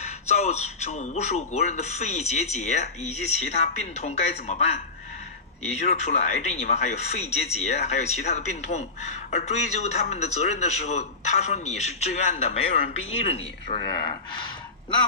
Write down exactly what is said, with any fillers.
造成无数国人的肺结节以及其他病痛该怎么办？也就是说，除了癌症以外，还有肺结节，还有其他的病痛。而追究他们的责任的时候，他说你是自愿的，没有人逼着你，是不是？那